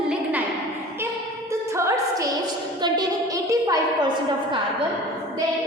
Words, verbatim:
lignite. Okay? The third stage containing eighty-five percent of carbon, then